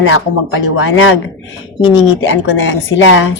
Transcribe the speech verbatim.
na ako magpaliwanag. Nginingitian ko na lang sila.